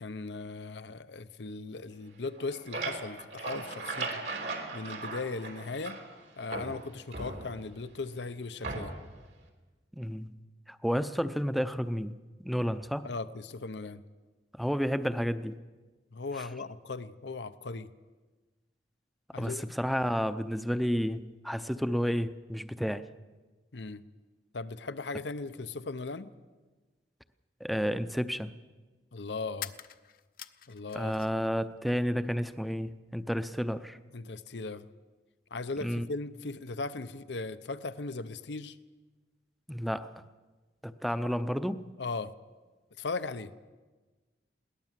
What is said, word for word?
كان آه، في ال- البلوت تويست اللي حصل في التحول في شخصيته من البداية للنهاية. آه، انا ما كنتش متوقع ان البلوت تويست ده هيجي بالشكل ده. مم. هو يا اسطى الفيلم ده إخراج مين؟ نولان صح؟ اه، كريستوفر نولان. هو بيحب الحاجات دي. هو هو عبقري، هو عبقري. عايز اقول بس لك. بصراحة بالنسبة لي حسيته اللي هو إيه مش بتاعي. امم طب بتحب حاجة تانية لكريستوفر نولان؟ آه انسبشن. الله. الله. آه التاني ده كان اسمه إيه؟ انترستيلر. انترستيلر. عايز اقول لك في مم. فيلم في انت تعرف ان في آه، اتفرجت على فيلم ذا برستيج؟ لا، ده بتاع نولان برضو. اه، اتفرج عليه.